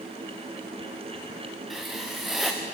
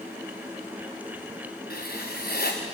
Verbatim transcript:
(no speech)